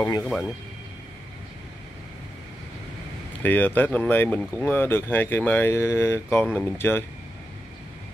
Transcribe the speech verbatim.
Như các bạn nhé. Thì Tết năm nay mình cũng được hai cây mai con này mình chơi.